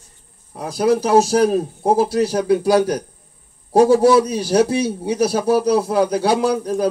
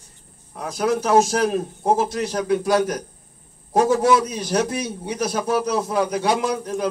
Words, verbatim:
uh, seven thousand cocoa trees have been planted. Cocoa Board is happy with the support of uh, the government and the